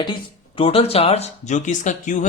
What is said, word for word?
that is total charge जो कि इसका Q है